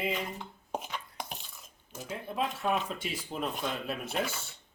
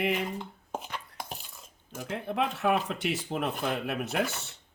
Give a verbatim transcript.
Okay, about half a teaspoon of uh, lemon zest.